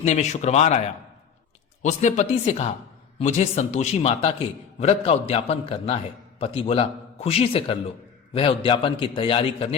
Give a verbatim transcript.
इतने में शुक्रवार आया। उसने पति से कहा, मुझे संतोषी माता के व्रत का उद्यापन करना है। पति बोला, खुशी से कर लो। वह उद्यापन की तैयारी करने